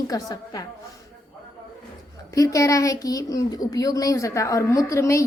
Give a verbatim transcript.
कर सकता। फिर कह रहा है कि उपयोग नहीं हो सकता और मूत्र में